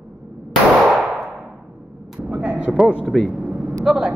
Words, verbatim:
Okay. Supposed to be. Double action.